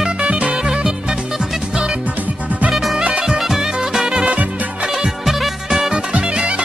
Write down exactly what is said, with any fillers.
(no speech)